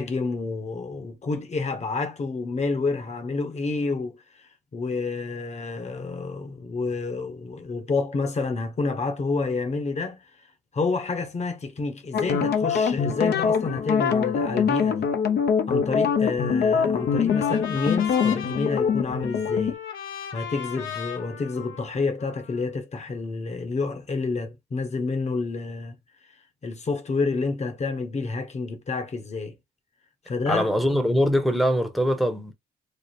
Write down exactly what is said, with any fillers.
هاجم و وكود إيه هابعته وmalware هاعمله إيه و و و وbot مثلًا هاكون أبعته هو هيعمل لي ده، هو حاجة اسمها تكنيك، إزاي أنت تخش إزاي أنت أصلًا هتهجم على على البيئة دي، عن طريق آآ عن طريق مثلًا emails طب الإيميل هيكون عامل إزاي، وهتجذب وهتجذب الضحية بتاعتك اللي هي تفتح ال الURL اللي هتنزّل منه ال الsoftware اللي أنت هتعمل بيه الhacking بتاعك إزاي، على فده ما أظن الأمور دي كلها مرتبطة